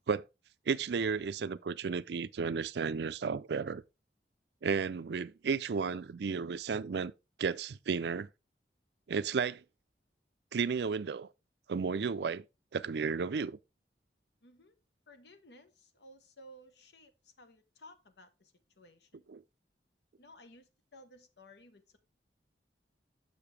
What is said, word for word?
But each layer is an opportunity to understand yourself better. And with each one, the resentment gets thinner. It's like cleaning a window. The more you wipe, the clearer the view. Hmm. Forgiveness also shapes how you talk about the situation. No, I used to tell the story with